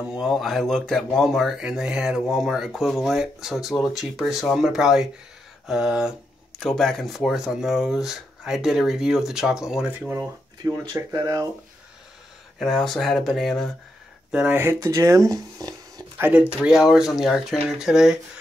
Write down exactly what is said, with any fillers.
Well, I looked at Walmart and they had a Walmart equivalent, so it's a little cheaper. So I'm going to probably uh, go back and forth on those. I did a review of the chocolate one if you want to if you want to check that out. And I also had a banana. Then I hit the gym. I did three hours on the Arc Trainer today.